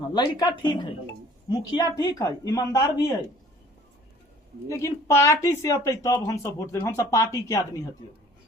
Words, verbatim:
लड़का ठीक है, मुखिया ठीक है, ईमानदार भी है, लेकिन पार्टी से अतै तब हम सब वोट देब। हम सब पार्टी के आदमी हथियो।